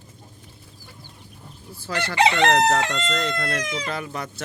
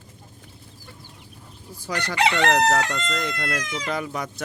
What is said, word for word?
ছয় সাতটা জাত আছে এখানে টোটাল বাচ্চা